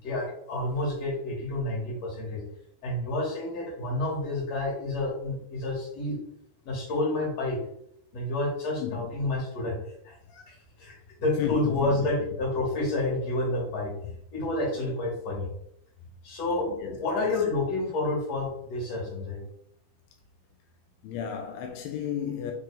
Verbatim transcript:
they are almost get eighty to ninety percentage, and you are saying that one of this guy is a is a steal, now stole my bike. Now you are just doubting my student. The truth was that the professor had given the bike. It was actually quite funny. So Yes, what are you yes. looking forward for this uh, Sanjay? Yeah, actually. Uh,